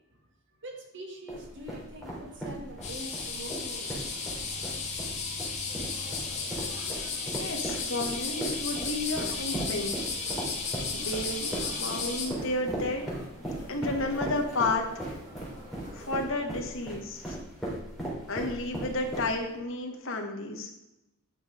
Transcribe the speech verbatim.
Which species do you think would send the most to moon? Yes, for me it would be a food penguin. They found their dead and remember the path for the deceased and live with the tight knit families.